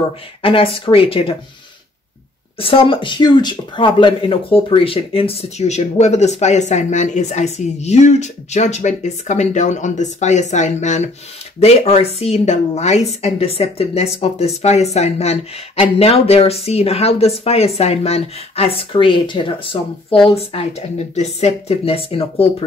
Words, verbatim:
and has created some huge problem in a corporation, institution. Whoever this fire sign man is, I see huge judgment is coming down on this fire sign man. They are seeing the lies and deceptiveness of this fire sign man, and now they're seeing how this fire sign man has created some false light and deceptiveness in a corporation.